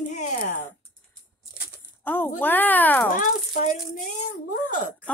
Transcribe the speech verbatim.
have. Oh, look wow. Wow, Spider-Man, look.